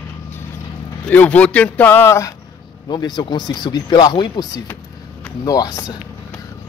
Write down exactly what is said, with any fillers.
Eu vou tentar. Vamos ver se eu consigo subir pela rua. Impossível. Nossa.